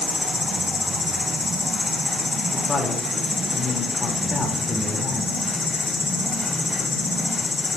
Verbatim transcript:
Vale, me calma, se me